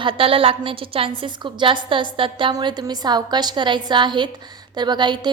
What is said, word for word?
हाताला लागण्याचे चान्सेस खूप जास्त असतात, त्यामुळे तुम्ही सावकाश करायचं आहेत. तर बघा इथे